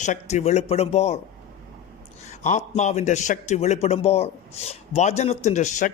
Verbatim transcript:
ശക്തി വെളിപ്പെടുമ്പോൾ, ആത്മാവിൻ്റെ ശക്തി വെളിപ്പെടുമ്പോൾ, വചനത്തിൻ്റെ ശക്തി